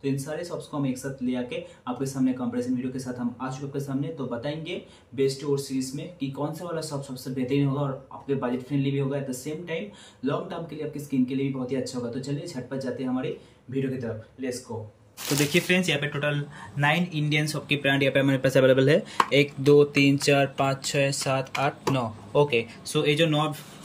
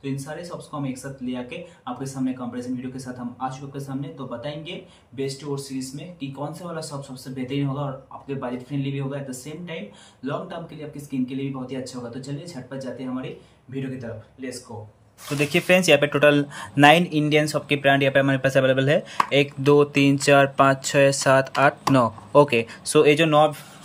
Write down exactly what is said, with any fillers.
तो इन सारे शॉप्स को हम एक साथ ले आके आपके सामने कंपैरिजन वीडियो के साथ हम आ चुके आपके सामने। तो बताएंगे बेस्ट और सीरीज में कि कौन सा वाला शॉप सबसे बेहतरीन होगा और आपके बजट फ्रेंडली भी होगा, at the same time long term के लिए आपकी स्किन के लिए भी बहुत ही अच्छा होगा। तो चलिए झटपट जाते हैं हमारी वीडियो की तरफ, लेट्स गो। तो देखिए फ्रेंड्स, यहाँ पे टोटल नाइन इंडियन शॉप की ब्रांड यहाँ पे हमारे पास अवेलेबल है। एक दो तीन चार पाँच छः सात आठ नौ। ओके, सो ये जो नौ